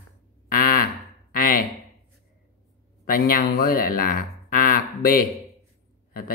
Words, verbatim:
a e ta nhân với lại là a b,